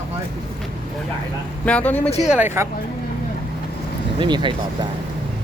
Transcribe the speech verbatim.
แมวตัวนี้มันชื่ออะไรครับไม่มีใครตอบได้